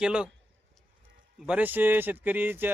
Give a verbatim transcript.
केलं. बरेचसे शेतकरीच्या